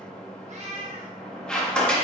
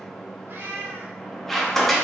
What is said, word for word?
(no speech)